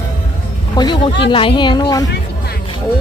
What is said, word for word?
พออยู่คงกินหลายแห้งนวลโอ้